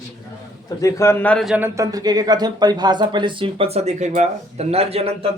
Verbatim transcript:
तो देखो नर जनन तंत्र के कहते हैं परिभाषा पहले सिंपल सा देखेगा। तो नर जनन तंत्र